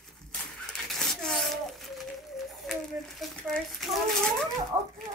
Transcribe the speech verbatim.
So, so with the first one, oh, okay.